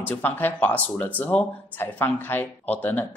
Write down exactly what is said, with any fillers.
就放开滑鼠了之后才放开 alternate